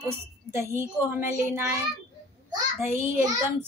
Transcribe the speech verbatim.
उस दही को हमें लेना है। दही एकदम